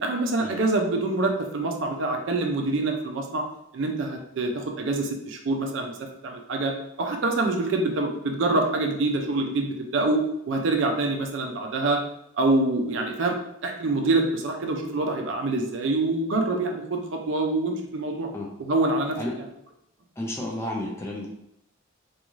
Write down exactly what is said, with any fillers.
يعني مثلًا إجازة بدون مرتب في المصنع بتاعك، كلم مديرينك في المصنع إن أنت هت تاخد إجازة ست شهور مثلًا مسافر تعمل حاجة، أو حتى مثلًا مش بالكدب أنت بتجرب حاجة جديدة، شغل جديد بتبدأه وهترجع تاني مثلًا بعدها، أو يعني فاهم، احكِ لمديرك بصراحة كده وشوف الوضع هيبقى عامل إزاي، وجرب يعني خُد خطوة وامشي في الموضوع، إمم. وهوّن على أنا نفسك يعني. إن شاء الله هاعمل الكلام ده.